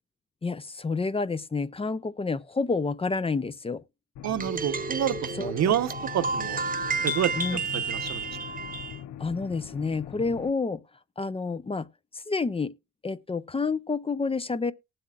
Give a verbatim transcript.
いや、それがですね、韓国ね、ほぼわからないんですよ。ああ、なるほど。となるとそのそう。ニュアンスとかってのは、一体どうやって記憶うん。されてらっしゃるんでしょうか？あのですね、これを、あの、ま、すでに、えっと、韓国語でしゃべ